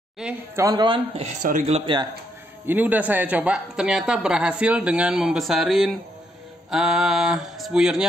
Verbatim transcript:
Oke kawan-kawan, eh sorry gelap ya. Ini udah saya coba, ternyata berhasil dengan membesarin uh, spuyernya